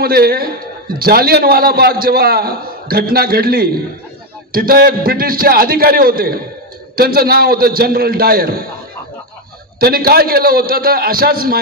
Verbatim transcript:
मध्ये जालियनवाला बाग जेव्हा घटना घडली तिथे एक ब्रिटिशचे अधिकारी होते, त्यांचं नाव होतं जनरल डायर. त्यांनी काय केलं होतं तर अशाच